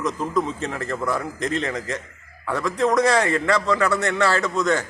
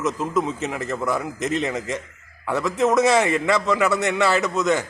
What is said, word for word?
துண்டு முக்கியம் நினைக்க போறாருன்னு தெரியல எனக்கு. அதை பத்தி விடுங்க, என்ன இப்ப நடந்து என்ன ஆயிட போகுது.